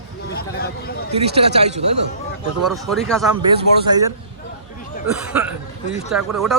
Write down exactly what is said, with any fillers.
তিরিশ টাকা চাইছো তাই তো? তোমার শরীর খাস আম বেশ বড় সাইজের, তিরিশ টাকা করে। ওটা